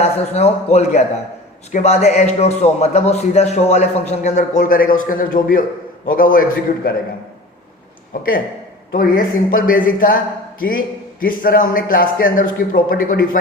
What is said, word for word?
से उसने वो कॉल किया था। उसके बाद है एच डॉट शो, मतलब वो सीधा शो वाले फंक्शन के अंदर कॉल करेगा, उसके अंदर जो भी होगा वो एग्जीक्यूट करेगा। ओके, तो ये सिंपल बेसिक था कि किस तरह हमने क्लास के अंदर उसकी प्रॉपर्टी को डिफाइन